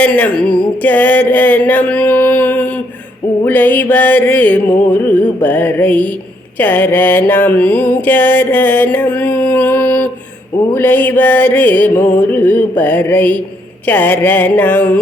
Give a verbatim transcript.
சரணம் உலைவரு முருபரை சரணம் சரணம் உலைவரு முருபரை சரணம்